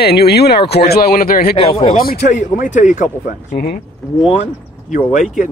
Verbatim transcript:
And you, you and I were cordial. And, I went up there and hit golf balls. Let me tell you. Let me tell you a couple things. Mm-hmm. One, you're late getting